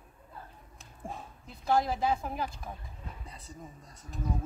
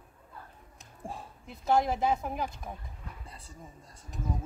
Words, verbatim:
Ti scarica della sangacica. Desce non, desce non.